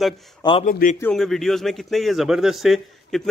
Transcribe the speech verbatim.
तक आप लोग देखते होंगे वीडियोस में कितने ये जबरदस्त से कितने